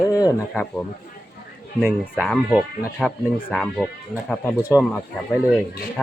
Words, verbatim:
เออนะครับผมหนึ่งสามหกนะครับหนึ่งสามหกนะครับท่านผู้ชมเอาแคปไว้เลยนะครับ